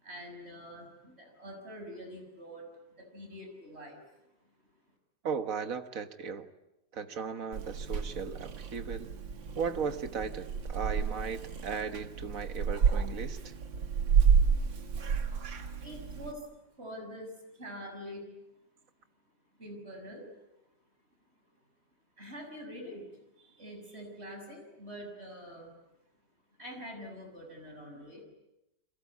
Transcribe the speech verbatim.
and uh, the author really brought the period to life. Oh, I love that era. The drama, the social upheaval. What was the title? I might add it to my ever-growing list. It was called the Scarlet Pimpernel. Have you read it? It's a classic, but uh, I had never gotten around to it.